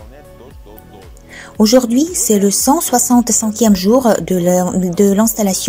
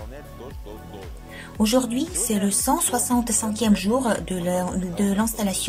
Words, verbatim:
Aujourd'hui, c'est le cent soixante-cinquième jour de l'installation